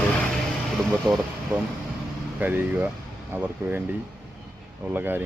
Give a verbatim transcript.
കുടുംബത്തോടൊപ്പം കഴിയുക, അവർക്ക് വേണ്ടി ഉള്ള കാര്യം